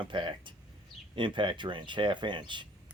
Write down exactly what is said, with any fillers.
compact impact wrench, half inch.